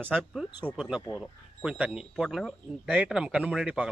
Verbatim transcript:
சர்ப்பு soap இருந்தால் போதும், கொஞ்சம் தண்ணி போட்டோன்னா டைரெக்டாக நம்ம கண்ணு முன்னாடி பார்க்கலாம்.